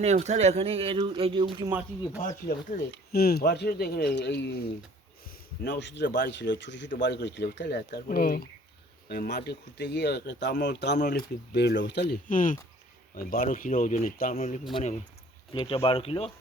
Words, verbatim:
এখানে এখানে এই যে উঁচু মাটি দিয়ে ভাড়া ছিল বুঝলে ভাড়া ছিল তো এখানে এই নবসূত্রে বাড়ি ছিল ছোটো ছোটো বাড়ি করেছিল বুঝলে তারপরে ওই মাটি খুঁড়তে গিয়ে একটা তাম্র তাম্রলিপি বেরোলো বুঝলি ওই বারো কিলো ওজনের তাম্রলিপি মানে প্লেটটা বারো কিলো